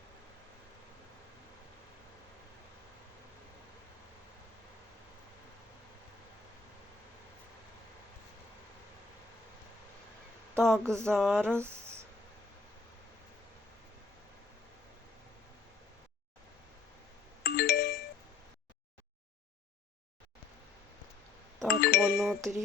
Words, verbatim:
Так, зараз. Так, воно трішки.